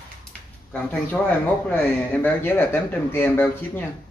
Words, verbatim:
Còn thân số hai mươi mốt là em báo giá là tám trăm k em bao ship nha.